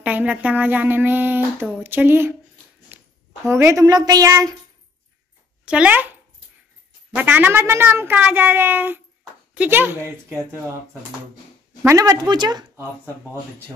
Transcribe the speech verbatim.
Time लगता है वहाँ जाने में। तो चलिए, हो गए तुम लोग तैयार? चले, बताना मत मनु हम कहाँ जा रहे हैं, ठीक है? कैसे हो आप सब लोग? मनु मत पूछो, आप सब बहुत अच्छे